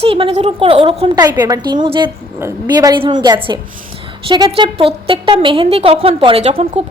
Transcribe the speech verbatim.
মানে ধরুন ওরকম টাইপের, মানে টিনু যে বিয়েবাড়ি ধরুন গেছে, সেক্ষেত্রে প্রত্যেকটা মেহেন্দি কখন পরে, যখন খুব